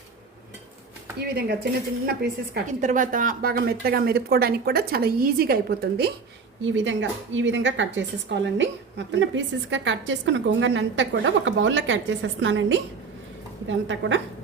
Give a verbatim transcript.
ఈ విధంగా చిన్న చిన్న పీసెస్ కట్టిన తర్వాత బాగా మెత్తగా మెదుపుకోవడానికి కూడా చాలా ఈజీగా అయిపోతుంది. ఈ విధంగా ఈ విధంగా కట్ చేసేసుకోవాలండి. మొత్తం పీసెస్గా కట్ చేసుకున్న గోంగూరని అంతా కూడా ఒక బౌల్లోకి యాడ్ చేసేస్తున్నానండి. ఇదంతా కూడా